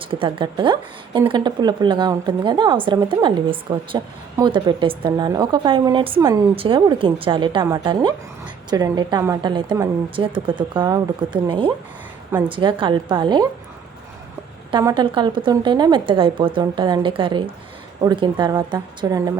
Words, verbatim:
కి తగ్గట్టుగా, ఎందుకంటే పుల్ల పుల్లగా ఉంటుంది కదా, అవసరమైతే మళ్ళీ వేసుకోవచ్చు. మూత పెట్టేస్తున్నాను. ఒక ఫైవ్ మినిట్స్ మంచిగా ఉడికించాలి టమాటాలని. చూడండి టమాటాలు అయితే మంచిగా తుక్క తుక్క ఉడుకుతున్నాయి. మంచిగా కలపాలి. టమాటాలు కలుపుతుంటేనే మెత్తగా అయిపోతుంటుందండి కర్రీ ఉడికిన తర్వాత. చూడండి